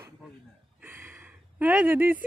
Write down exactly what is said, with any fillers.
হ্যাঁ যদি